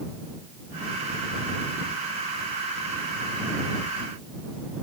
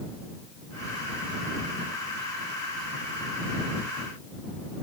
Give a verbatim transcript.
(no speech)